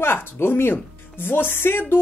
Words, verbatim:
quarto, dormindo. Você